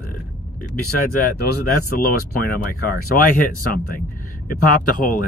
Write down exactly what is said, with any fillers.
besides that, those that's the lowest point on my car. So I hit something. It popped a hole in